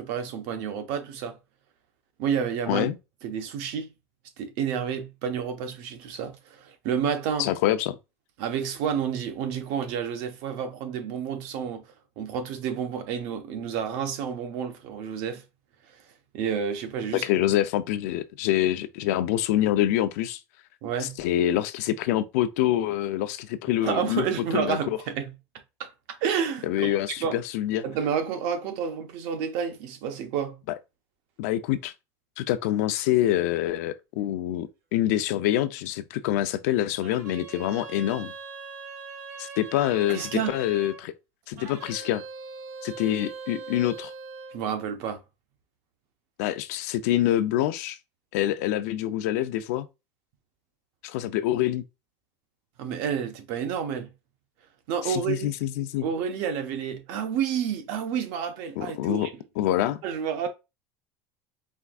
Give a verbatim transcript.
préparer son panier repas, tout ça. Moi, il y a, il y a ma mère Ouais, qui fait des sushis. J'étais énervé, panier repas, sushi, tout ça. Le c'est matin, incroyable ça. avec Swan, on dit, on dit quoi? On dit à Joseph, ouais, va prendre des bonbons, tout ça. On, on prend tous des bonbons. Et il nous, il nous a rincé en bonbons, le frère Joseph. Et euh, je sais pas, j'ai juste. Sacré Joseph, en plus, j'ai j'ai- j'ai un bon souvenir de lui en plus. Ouais. C'était lorsqu'il s'est pris un poteau, euh, lorsqu'il s'est pris le, Ah le ouais, je me poteau de la cour. rappelle. Il y avait eu Comment un tu super vois? souvenir. Attends, mais raconte, raconte en plus en détail, il se passait quoi? Bah, bah écoute, tout a commencé euh, où une des surveillantes, je sais plus comment elle s'appelle la surveillante, mais elle était vraiment énorme. C'était pas, euh, c'était Priska? pas, euh, Pri- c'était pas Priska, c'était u- une autre. Je me rappelle pas. Ah, je- C'était une blanche. Elle, elle avait du rouge à lèvres des fois. Je crois qu'elle s'appelait Aurélie. Ah, mais elle, elle était pas énorme, elle. Non, Si, si, si, Aurélie. si, si, si. Aurélie, elle avait les. Ah oui! Ah oui, je me rappelle. Ah, elle était Vo- horrible. Voilà. Ah, je me rappelle.